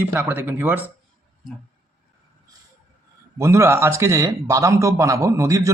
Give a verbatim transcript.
Skip না করে দেখবেন ভিউয়ার্স। বন্ধুরা, আজকে যে বাদাম টোপ বানাবো নদীর জন্য